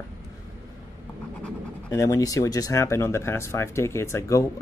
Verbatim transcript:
And then when you see what just happened on the past five tickets, like go